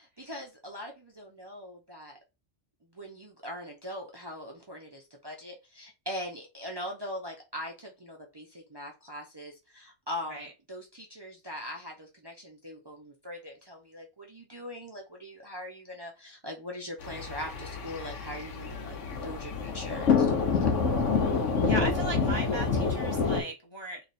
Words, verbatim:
Because a lot of people don't know that when you are an adult, how important it is to budget. And and although like I took, you know, the basic math classes, um, Right. those teachers that I had those connections, they would go even further and tell me like, what are you doing? Like, what are you? How are you gonna like? What is your plans for after school? Like, how are you gonna like build your future and stuff like that. Yeah, I feel like my math teachers, like, weren't